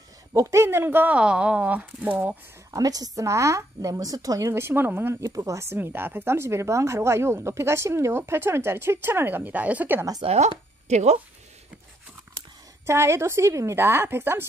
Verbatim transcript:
목대에 있는 거 뭐 아메치스나 네, 문스톤 이런 거 심어 놓으면 이쁠 것 같습니다. 백삼십일 번 가로가 육, 높이가 십육, 팔천 원짜리 칠천 원에 갑니다. 여섯 개 남았어요. 그리고 자, 얘도 수입입니다. 백삼십